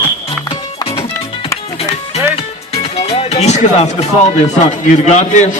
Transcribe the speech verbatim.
Izskatās, ka saldies sāk girgāties.